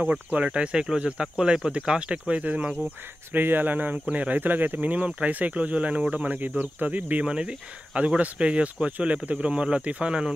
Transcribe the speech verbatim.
కొట్టుకోవాలి. ట్రైసైక్లోజోల్ తక్కువలో అయిపోద్ది, కాస్ట్ ఎక్కువ అవుతుంది మాకు స్ప్రే చేయాలని అనుకునే రైతులకైతే మినిమం ట్రైసైక్లోజోల్ అని కూడా మనకి దొరుకుతుంది భీమ్ అనేది, అది కూడా స్ప్రే చేసుకోవచ్చు. లేకపోతే గ్రోమర్లో తిఫాన్ అని